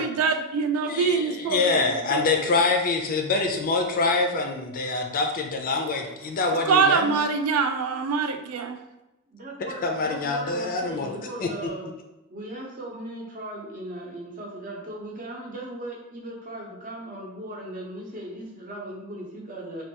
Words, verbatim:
That, you know, being yeah, and the tribe is a very small tribe, and they adapted the language. Is that what you mean? We have so many tribes in uh, in South Sudan, so we can just wait either tribe to come on board, and then we say this is the language we're going to speak as a